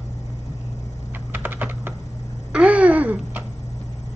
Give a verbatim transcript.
Mm.